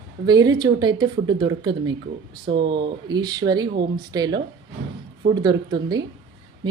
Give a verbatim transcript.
వేరే చోట అయితే ఫుడ్ దొరకదు మీకు. సో ఈశ్వరి హోమ్ స్టేలో ఫుడ్ దొరుకుతుంది.